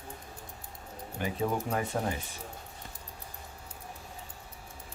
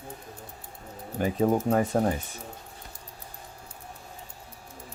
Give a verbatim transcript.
Make it look nice and nice.